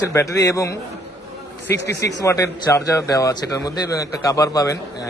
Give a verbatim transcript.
Battery এবং sixty six ওয়াটের charger দেওয়া আছে এটার মধ্যে এবং একটা কভার পাবেন।